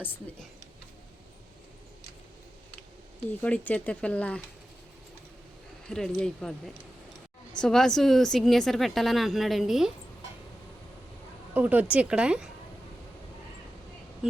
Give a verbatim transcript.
వస్తుంది. ఇవి కూడా ఇచ్చేస్తే పిల్ల రెడీ అయిపోద్ది. సుభాష్ సిగ్నేచర్ పెట్టాలని అంటున్నాడండి. ఒకటి వచ్చి ఇక్కడ